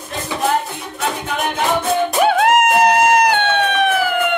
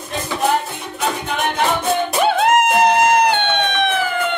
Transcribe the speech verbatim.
Woohoo!